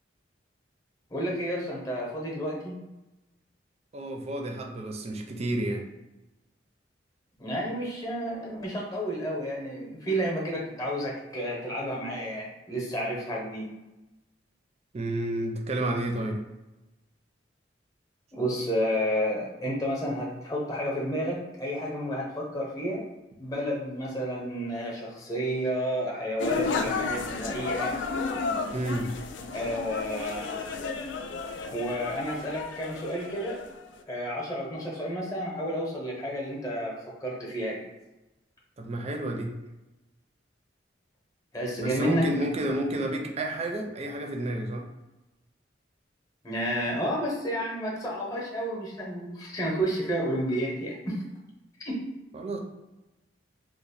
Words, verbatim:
بقول لك ايه يا اسطى، انت فاضي دلوقتي؟ اه، فاضي حبة بس مش كتير يعني. يعني مش مش هتطول قوي، يعني في لعبه كده كنت عاوزك تلعبها معايا، يعني لسه عارفها جديد. امم تتكلم عن ايه طيب؟ بص، آه، انت مثلا هتحط حاجه في دماغك، اي حاجه ما هتفكر فيها. بلد مثلا، شخصيه، حيوان، جماد، اي حاجه. امم آه، وانا اسالك كام سؤال كده. آه، عشرة او اتناشر سؤال مثلا، احاول اوصل للحاجه اللي انت فكرت فيها دي. طب ما حلوة دي. بس جاي بس ممكن منك. ممكن ممكن ابيك اي حاجة اي حاجة في دماغي، صح؟ اه، آه، بس يعني ما تصعبهاش قوي، مش هن... مش هنخش فيها اولمبيات يعني. خلاص.